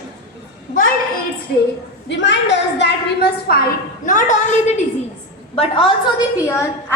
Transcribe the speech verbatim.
World AIDS Day reminds us that we must fight not only the disease but also the fear